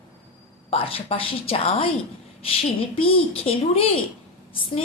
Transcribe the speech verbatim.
পাশাপাশি চাই শিল্পী, খেলুড়ে,